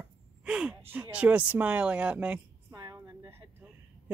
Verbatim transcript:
Yeah, she, uh, she was smiling at me. Smile and then the head tilt.